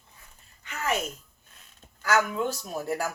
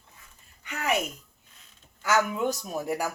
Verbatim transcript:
Hi, I'm Rosemond and I'm